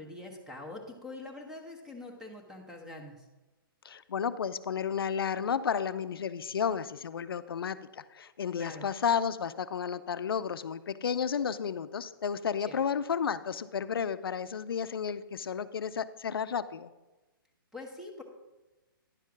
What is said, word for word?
El día es caótico y la verdad es que no tengo tantas ganas. Bueno, puedes poner una alarma para la mini revisión, así se vuelve automática. En días Claro, pasados basta con anotar logros muy pequeños en dos minutos. ¿Te gustaría probar cierto. un formato súper breve para esos días en el que solo quieres a- cerrar rápido? Pues sí,